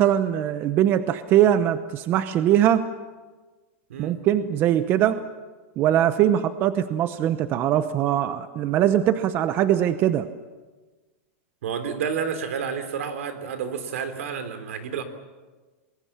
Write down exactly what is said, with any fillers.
مثلا البنية التحتية ما بتسمحش ليها، ممكن زي كده، ولا في محطات في مصر انت تعرفها لما لازم تبحث على حاجة زي كده؟ ما هو ده ده اللي انا شغال عليه الصراحه، وقاعد قاعد ابص هل فعلا لما هجيب